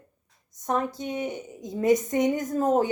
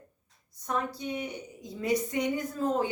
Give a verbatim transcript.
sanki mesleğiniz mi o?